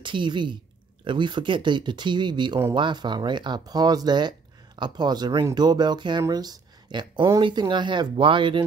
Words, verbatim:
T V. If we forget the, the T V be on Wi-Fi, right? I pause that. I pause the Ring doorbell cameras. And only thing I have wired in